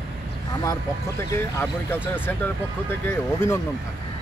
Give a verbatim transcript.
আমার পক্ষ থেকে আরবরিকালচারাল সেন্টারের পক্ষ থেকে অভিনন্দন থাকে।